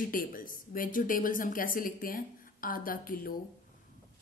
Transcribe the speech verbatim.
vegetables, vegetables हम कैसे लिखते हैं, आधा किलो